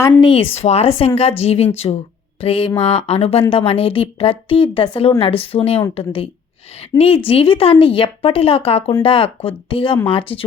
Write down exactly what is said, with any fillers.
దాన్ని స్వారస్యంగా జీవించు. ప్రేమ, అనుబంధం అనేది ప్రతి దశలో నడుస్తూనే ఉంటుంది. నీ జీవితాన్ని ఎప్పటిలా కాకుండా కొద్దిగా మార్చి